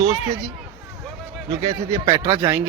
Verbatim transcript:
दोस्त थे जी जो कहते थे पेट्रा जाएंगे।